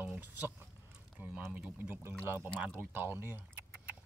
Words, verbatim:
sức mà mà dục dục đừng lờประมาณrồi to nè